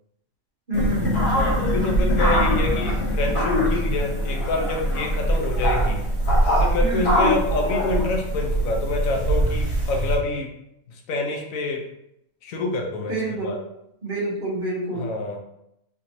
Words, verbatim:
फिर तो फिर मेरा यही है कि फ्रेंडशिप ठीक है, एक बार जब ये खत्म हो जाएगी तो मेरे को इसमें अभी तो इंटरेस्ट बन चुका, तो मैं चाहता हूँ कि अगला भी स्पेनिश पे शुरू कर दूँ मैं इसके बिल्कुल, बाद। बिल्कुल, बिल्कुल। हाँ।